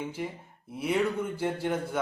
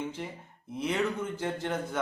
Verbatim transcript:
ఏడుగురు జడ్జిల